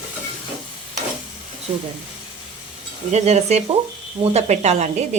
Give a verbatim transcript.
చూడండి. ఇక జరసేపు మూత పెట్టాలండి.